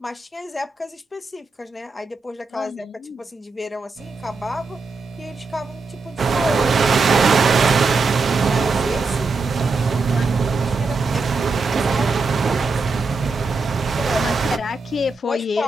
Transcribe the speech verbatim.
Mas tinha as épocas específicas, né? Aí depois daquelas épocas, tipo Uhum. assim, de verão, assim, acabava e eles ficavam, tipo, de boa. Mas esse, era, é muito bizarro. Mas será que foi Pode ele?